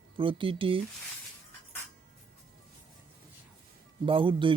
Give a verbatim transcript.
প্রতিটি বাহুর দৈর্ঘ্য